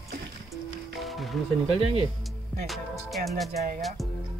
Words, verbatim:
इसमें से निकल जाएंगे? नहीं सर, उसके अंदर जाएगा।